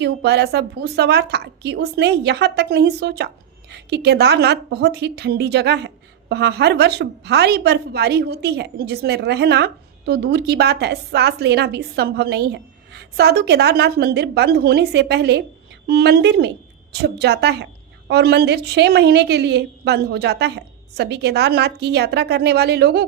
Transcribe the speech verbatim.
के ऊपर ऐसा भूत सवार था कि उसने यहाँ तक नहीं सोचा कि केदारनाथ बहुत ही ठंडी जगह है। वहाँ हर वर्ष भारी बर्फबारी होती है, जिसमें रहना तो दूर की बात है, सांस लेना भी संभव नहीं है। साधु केदारनाथ मंदिर बंद होने से पहले मंदिर में छुप जाता है और मंदिर छः महीने के लिए बंद हो जाता है। सभी केदारनाथ की यात्रा करने वाले लोगों